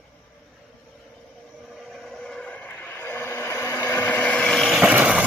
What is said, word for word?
(no speech)